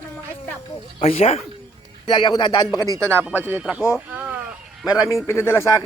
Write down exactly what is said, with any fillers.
ng mga isda po. Ay siya? Lagi ako nadaan baka dito, napapansin yung truck ko. Uh, Maraming pinadala sa akin.